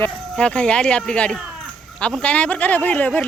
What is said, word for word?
ह्या काही आली आपली गाडी. आपण काय नाही बरं करा भरलं भरलं